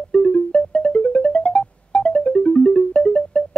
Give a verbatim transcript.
(no speech)